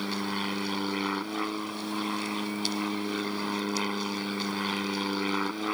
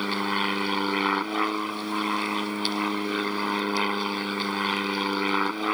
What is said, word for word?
(no speech)